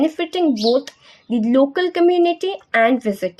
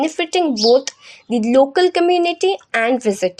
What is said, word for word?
benefiting both the local community and visitors.